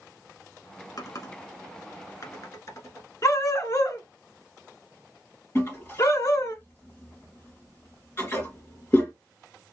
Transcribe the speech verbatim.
(no speech)